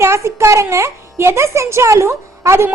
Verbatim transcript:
ராசிக்காரங்க எதை செஞ்சாலும் அது